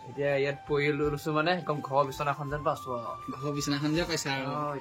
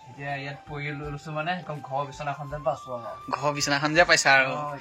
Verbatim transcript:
এতিয়া ইয়াত পৰি লৈছো মানে একদম ঘৰ বিচনাখন যেন পাইছো আৰু ঘৰ বিচনাখন যে পাইছা আৰু